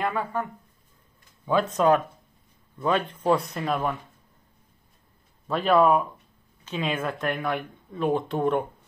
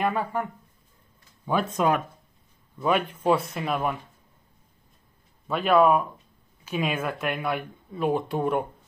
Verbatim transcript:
Ennek van, vagy szar, vagy fosszíne van, vagy a kinézete egy nagy lótúró.